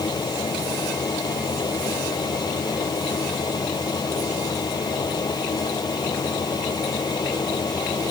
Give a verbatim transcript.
(no speech)